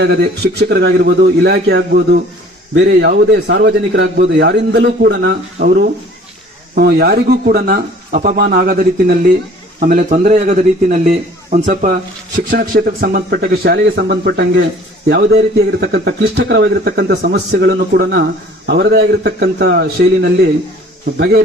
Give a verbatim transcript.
ಶಿಕ್ಷಕರಿಗಾಗಿರ್ಬೋದು, ಇಲಾಖೆ ಆಗ್ಬೋದು, ಬೇರೆ ಯಾವುದೇ ಸಾರ್ವಜನಿಕರಾಗ್ಬೋದು, ಯಾರಿಂದಲೂ ಕೂಡ ಅವರು ಯಾರಿಗೂ ಕೂಡ ಅಪಮಾನ ಆಗದ ರೀತಿಯಲ್ಲಿ, ಆಮೇಲೆ ತೊಂದರೆಯಾಗದ ರೀತಿಯಲ್ಲಿ ಒಂದು ಸ್ವಲ್ಪ ಶಿಕ್ಷಣ ಕ್ಷೇತ್ರಕ್ಕೆ ಸಂಬಂಧಪಟ್ಟಾಗ, ಶಾಲೆಗೆ ಸಂಬಂಧಪಟ್ಟಂಗೆ ಯಾವುದೇ ರೀತಿಯಾಗಿರ್ತಕ್ಕಂಥ ಕ್ಲಿಷ್ಟಕರವಾಗಿರ್ತಕ್ಕಂಥ ಸಮಸ್ಯೆಗಳನ್ನು ಕೂಡ ಅವರದೇ ಆಗಿರತಕ್ಕಂಥ ಶೈಲಿನಲ್ಲಿ ಬಗೆ